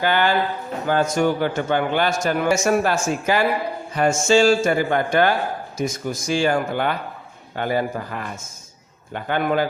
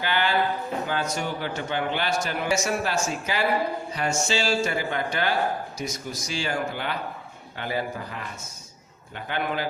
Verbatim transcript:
kan maju ke depan kelas dan presentasikan hasil daripada diskusi yang telah kalian bahas. Silahkan mulai.